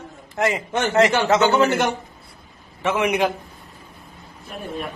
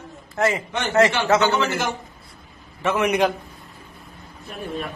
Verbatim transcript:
document निकाल document निकाल